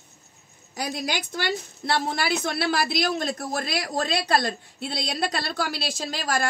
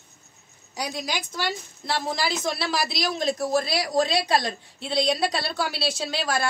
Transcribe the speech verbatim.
And the next one, நான் முன்னாடி சொன்ன மாதிரியே உங்களுக்கு ஒரே ஒரே கலர். இதுல எந்த கலர் காம்பினேஷனுமே வராது.